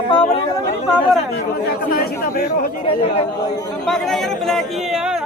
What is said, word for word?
Power power ਚੱਕਦਾ ਸੀ ਤਾਂ ਫੇਰ ਉਹ ਜੀ ਰਹਿ ਜਾਏਗਾ ਪਗੜਾ ਯਾਰ ਬਲੈਕ ਹੀ ਆ।